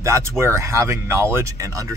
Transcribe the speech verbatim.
That's where having knowledge and understanding